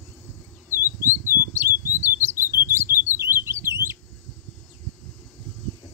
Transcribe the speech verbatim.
(no speech)